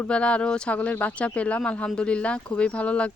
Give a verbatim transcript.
দুপুরবেলা আরও ছাগলের বাচ্চা পেলাম, আলহামদুলিল্লাহ খুবই ভালো লাগ